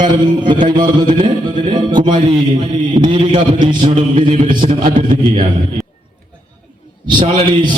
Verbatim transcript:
കൈമാറുന്നതിന് കുമാരി ദേവിക പ്രതീക്ഷയോടും വിനയപരിശനം അഭ്യർത്ഥിക്കുകയാണ്. ശാലനി